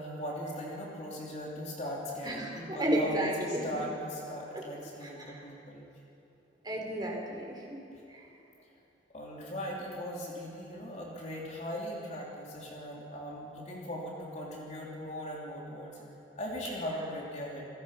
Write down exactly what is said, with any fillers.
what is the you know procedure to start scamming people? How does it Exactly. start to start like scamming people? Exactly. All right, it was really you know a great, highly interactive session, and I'm looking forward to contribute more and more towards it. I wish you have a great day ahead.